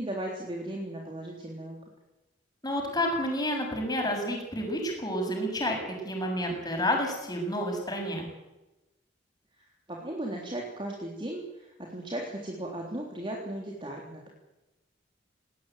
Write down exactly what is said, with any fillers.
И давать себе времени на положительный опыт. Ну вот как мне, например, развить привычку замечать такие моменты радости в новой стране? Попробуй начать каждый день отмечать хотя бы одну приятную деталь.